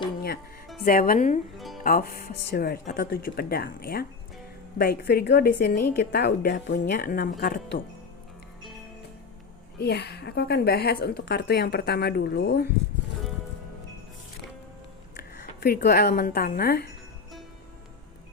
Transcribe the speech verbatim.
punya seven of swords atau tujuh pedang ya. Baik, Virgo, di sini kita udah punya enam kartu. Iya, aku akan bahas untuk kartu yang pertama dulu. Virgo elemen tanah.